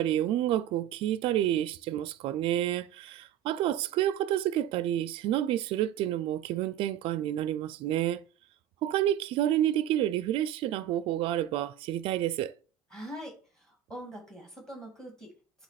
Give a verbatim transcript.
り、音楽を聴いたりしてますかね。あとは机を片付けたり、背伸びするっていうのも気分転換になりますね。他に気軽にできるリフレッシュな方法があれば知りたいです。はい。音楽や外の空気、